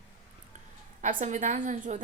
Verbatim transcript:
अब संविधान संशोधन